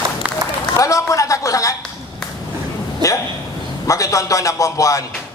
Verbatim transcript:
Lalu apa nak takut sangat? Ya? Maka tuan-tuan dan puan-puan,